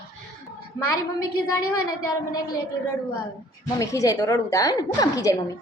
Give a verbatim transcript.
મારી મમ્મી ખીજાણી હોય ને ત્યારે મને એકલી એકલી રડવું આવે. મમ્મી ખીજાય તો રડવું તો આવે ને. શું કામ ખીજાય મમ્મી?